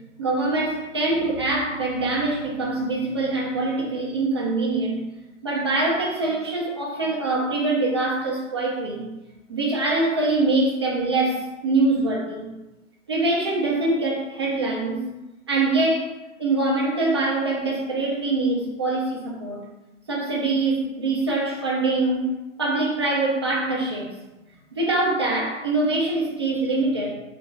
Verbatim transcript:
Governments tend to act when damage becomes visible and politically inconvenient, but biotech solutions often uh, prevent disasters quietly, which ironically makes them less newsworthy. Prevention doesn't get headlines, and yet environmental biotech desperately needs policy support, subsidies, research funding, public private partnerships. Without that, innovation stays limited.